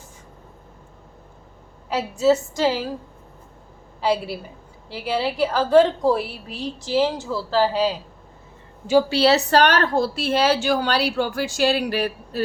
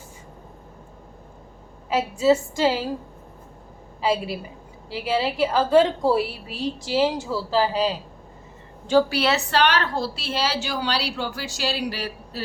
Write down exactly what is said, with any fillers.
Existing agreement. ये कह रहे हैं कि अगर कोई भी चेंज होता है, जो पी एस आर होती है, जो हमारी प्रॉफिट शेयरिंग